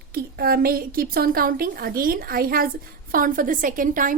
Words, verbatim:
uh, may, keeps on counting. Again I has found for the second time